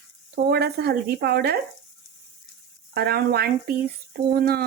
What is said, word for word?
थोड़ा सा हल्दी पाउडर, अराउंड वन टीस्पून